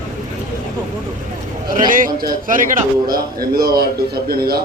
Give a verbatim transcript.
ready sir ఇక్కడ ఎనిమిదో ward సభ్యునిగా